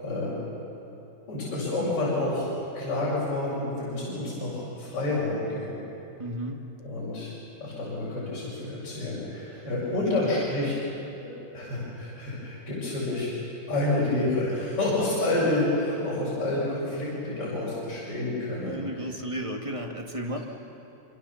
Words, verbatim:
Ähm, uns ist irgendwann auch klar geworden, wir müssen uns noch Freiraum geben. Und ach, darüber könnte ich so viel erzählen. Äh, unterm Strich gibt es für mich eine Lehre aus all den auch aus all den Konflikten, die daraus entstehen können. Eine große Lehre, okay, dann erzähl mal.